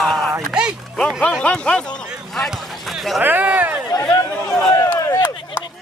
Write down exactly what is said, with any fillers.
Ei! Vamos, vamos, vamos, vamos!